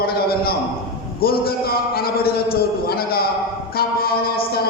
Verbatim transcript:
అనగా విన్నాం. గొల్గొతా అనబడిన చోటు అనగా కపాల స్థలం.